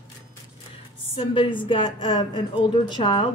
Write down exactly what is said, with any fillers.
Somebody's got um, an older child